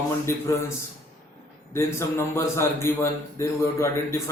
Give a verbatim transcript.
common difference, then some numbers are given, then we have to identify